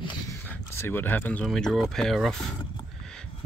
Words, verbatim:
See what happens when we draw power off